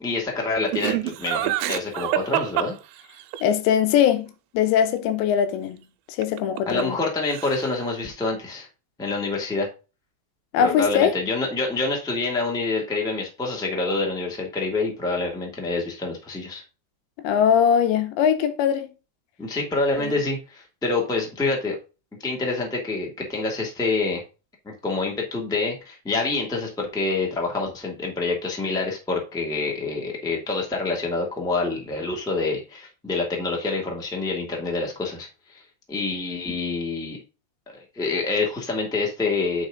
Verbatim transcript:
Y esta carrera la tienen, pues, me imagino que hace como cuatro años, ¿verdad? Este, sí, desde hace tiempo ya la tienen. Sí, hace como cuatro A lo años. mejor también por eso nos hemos visto antes, en la universidad. Ah, Probablemente. ¿fuiste? Yo no, yo, yo no estudié en la Uni del Caribe, mi esposo se graduó de la Universidad del Caribe y probablemente me hayas visto en los pasillos. Oh, ya. Ay, qué padre. Sí, probablemente Ay. sí. Pero pues fíjate, qué interesante que, que tengas este como ímpetu de, ya vi entonces por qué trabajamos en, en proyectos similares, porque eh, eh, todo está relacionado como al, al uso de, de la tecnología, la información y el Internet de las cosas. Y eh, eh, justamente este